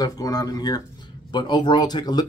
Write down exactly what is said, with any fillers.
stuff going on in here. But overall, take a look